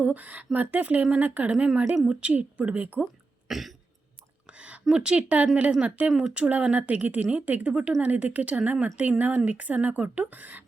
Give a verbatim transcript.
ಮತ್ತೆ ಫ್ಲೇಮನ್ನು ಕಡಿಮೆ ಮಾಡಿ ಮುಚ್ಚಿ ಇಟ್ಬಿಡಬೇಕು. ಮುಚ್ಚಿ ಇಟ್ಟಾದಮೇಲೆ ಮತ್ತೆ ಮುಚ್ಚುಳವನ್ನು ತೆಗಿತೀನಿ. ತೆಗೆದುಬಿಟ್ಟು ನಾನು ಇದಕ್ಕೆ ಚೆನ್ನಾಗಿ ಮತ್ತೆ ಇನ್ನೂ ಒಂದು ಮಿಕ್ಸನ್ನು ಕೊಟ್ಟು